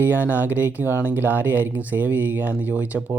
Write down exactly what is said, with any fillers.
ചെയ്യാൻ ആഗ്രഹിക്കുകയാണെങ്കിൽ ആരെയായിരിക്കും സേവ് ചെയ്യുക എന്ന് ചോദിച്ചപ്പോൾ